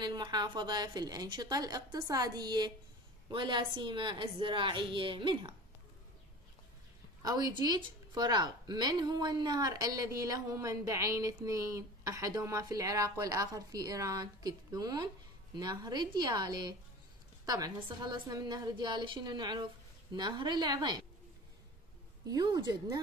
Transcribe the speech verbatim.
المحافظة في الأنشطة الاقتصادية ولا سيما الزراعية منها. أو يجيج فراغ، من هو النهر الذي له منبعين اثنين أحدهما في العراق والآخر في إيران؟ تكتبون نهر ديالى. طبعا هسه خلصنا من نهر ديالى، شنو نعرف؟ نهر العظيم. يوجد نهر